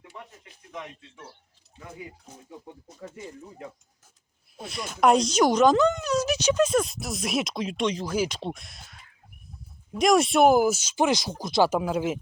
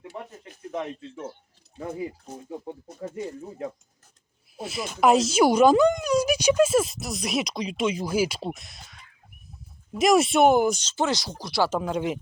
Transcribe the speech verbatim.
Ти бачиш, як сідають ось до, на гидку, ось до, покажи людям. Ось до, а Юра, ну відчепися з, з гичкою, тою гичку. Де ось шпориш у курчатам нарви?